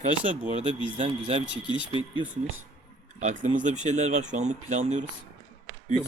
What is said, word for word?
Arkadaşlar bu arada bizden güzel bir çekiliş bekliyorsunuz. Aklımızda bir şeyler var, şu anlık planlıyoruz. Büyük